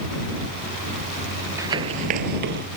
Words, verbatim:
(no speech)